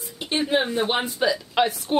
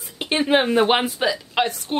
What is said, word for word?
in them, the ones that I squished.